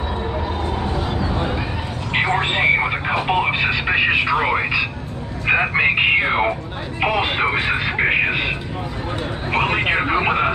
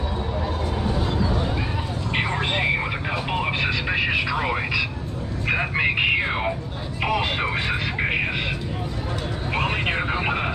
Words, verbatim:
You were seen with a couple of suspicious droids. That makes you also suspicious. We'll need you to come with us.